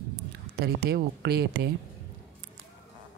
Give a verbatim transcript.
तर इथे उकळी येते.